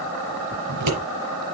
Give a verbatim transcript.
(no speech)